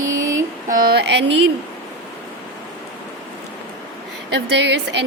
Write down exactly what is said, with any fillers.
uh, any if there is any